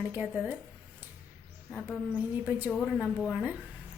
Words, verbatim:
കാണിക്കാത്തത്. അപ്പം ഇനിയിപ്പം ചോറുണ്ണാൻ പോവാണ്.